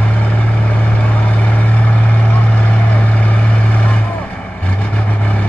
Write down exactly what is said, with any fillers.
(no speech)